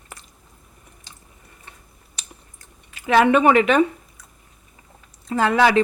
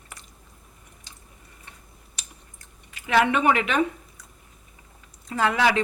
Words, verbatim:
രണ്ടും കൂടിയിട്ട് നല്ല അടി